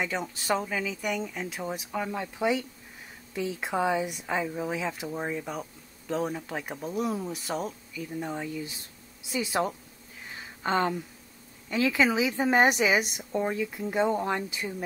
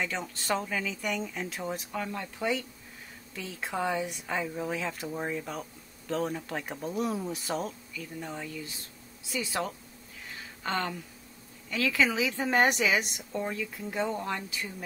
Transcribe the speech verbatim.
I don't salt anything until it's on my plate because I really have to worry about blowing up like a balloon with salt, even though I use sea salt. Um, and you can leave them as is, or you can go on to